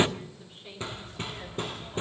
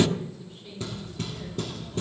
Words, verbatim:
sense of shame because